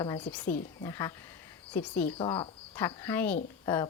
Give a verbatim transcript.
ประมาณสิบสี่นะคะสิบสี่ก็ถักให้